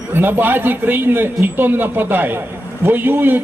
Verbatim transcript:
На багатій країні ніхто не нападає. Воюють